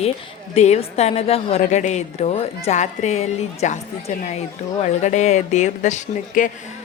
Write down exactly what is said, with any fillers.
ದೇವಸ್ಥಾನದ ಹೊರಗಡೆ ಇದ್ದರು, ಜಾತ್ರೆಯಲ್ಲಿ ಜಾಸ್ತಿ ಜನ ಇದ್ದರು. ಒಳಗಡೆ ದೇವ್ರ ದರ್ಶನಕ್ಕೆ